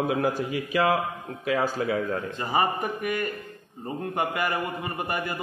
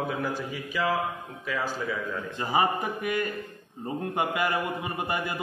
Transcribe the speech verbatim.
लड़ना चाहिए, क्या कयास लगाए जा रहे हैं? जहाँ तक लोगों का प्यार है वो तो मैंने बता दिया।